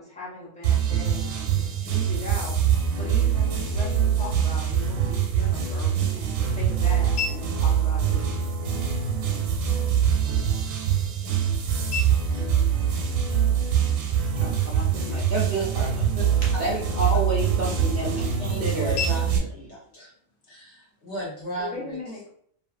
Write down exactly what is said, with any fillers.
was having a bad day, eat it out, but even then just let them talk about it. You know, eat dinner or take a bath and then talk about it. That's good part. That is always something that we consider. What Broderick